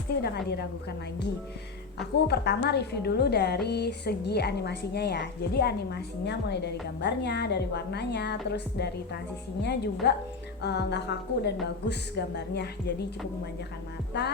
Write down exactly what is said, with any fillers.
pasti udah gak diragukan lagi. Aku pertama review dulu dari segi animasinya ya. Jadi animasinya mulai dari gambarnya, dari warnanya, terus dari transisinya juga uh, gak kaku dan bagus gambarnya. Jadi cukup memanjakan mata.